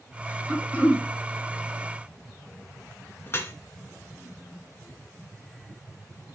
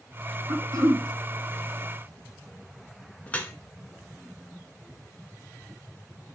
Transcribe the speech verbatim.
(no speech)